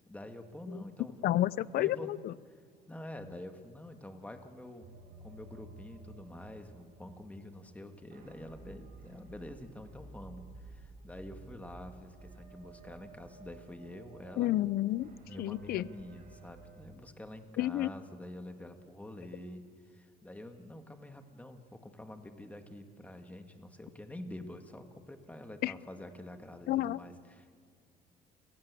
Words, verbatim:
Daí eu, pô, não, então. Então você foi junto. Não, é, daí eu falei, não, então vai com o meu, com o meu grupinho e tudo mais, vão comigo, não sei o que. Daí ela, ela, beleza, então, então vamos. Daí eu fui lá, fiz questão de buscar ela em casa. Daí fui eu, ela uhum, e uma amiga minha, sabe? Daí eu busquei ela em casa, uhum. Daí eu levei ela pro rolê. Daí eu, não, calma aí rapidão, vou comprar uma bebida aqui pra gente, não sei o que, nem bebo, eu só comprei pra ela e tal, fazer aquele agrado e uhum. tudo mais.